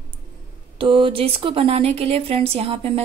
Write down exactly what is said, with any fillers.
तो जिसको बनाने के लिए फ्रेंड्स यहाँ पे मैं